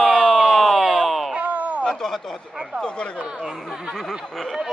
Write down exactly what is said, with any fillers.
ハトハトハト。そうこれこれ。